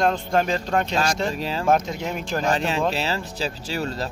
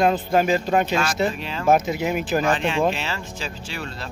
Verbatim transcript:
Ustidan berib turamiz kelishdi. Barterga ham imkoniyati bor. Ham picha-picha yo'lida